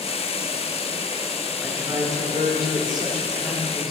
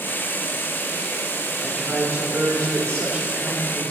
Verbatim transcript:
I try to urge with such